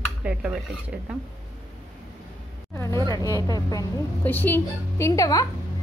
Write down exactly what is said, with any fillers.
ప్లేట్లో పెట్టించేద్దాం. రెడీ అయితే అయిపోయింది. ఖుషి తింటావా?